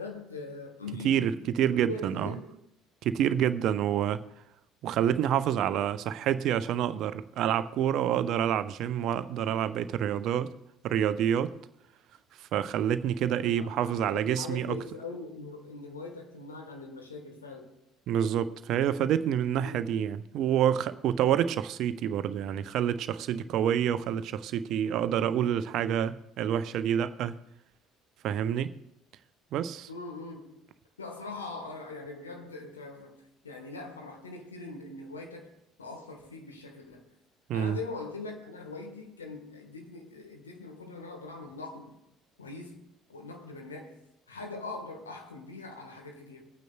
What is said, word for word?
كتير كتير جدا، اه كتير جدا و... وخلتني احافظ على صحتي عشان اقدر العب كورة واقدر العب جيم واقدر العب بقية الرياضات الرياضيات. فخلتني كده ايه بحافظ على جسمي اكتر. ان هوايتك تمنعك عن المشاكل فعلا. بالظبط، فهي فادتني من الناحية دي يعني، وخ... وطورت شخصيتي برضو يعني، خلت شخصيتي قوية وخلت شخصيتي اقدر اقول الحاجة الوحشة دي لأ. فاهمني؟ بس. امم لا صراحة يعني بجد انت يعني لا فرحتني كتير ان ان هوايتك تأثر فيك بالشكل ده. انا زي ما قلت لك انا هوايتي كان ادتني ادتني القدرة ان انا اقدر اعمل نقد كويس او نقد بناء، حاجة اقدر احكم بيها على حاجات كتير.